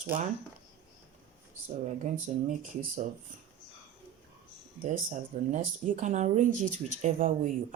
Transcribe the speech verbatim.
one. So we're going to make use of this as the next. You can arrange it whichever way you